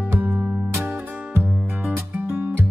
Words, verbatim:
(no speech)